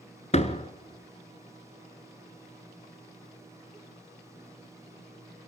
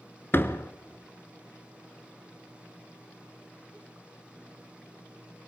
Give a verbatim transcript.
(no speech)